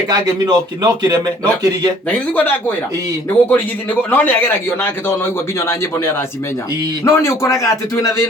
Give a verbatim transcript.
Kage mino no kireme no kirige na ngithi kwenda kwira ni gukurigithi no ni ageragio nake to no igwa nginya na nyimbo ni aracimenya no ni ukoraga ati twina thina